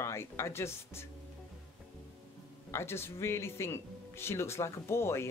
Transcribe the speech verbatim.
right. I just, I just really think she looks like a boy.